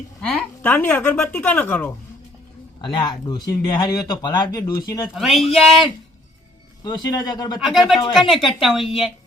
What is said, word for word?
હે તાની અગરબત્તી કાને કરો અલ્યા ડોસીને બેહાર્યો તો પલાડજો ડોસીને જ હવે યાર ડોસીને જ અગરબત્તી અગરબત્તી કને કરતા હોય યાર